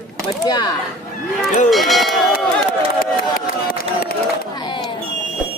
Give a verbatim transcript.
Pecah.